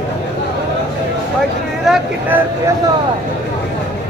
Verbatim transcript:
भाई कितने रुपये का